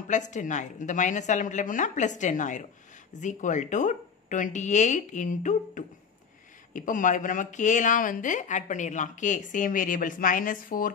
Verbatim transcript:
Plus ten ஆயிரும். இந்த மைனஸால் multiply பண்ணால் ப்ளஸ் டென் ஆயிரும். Is equal to twenty eight into two. இப்போ இப்போ நம்ம கேலாம் வந்து ஆட் பண்ணிடலாம். K same variables minus four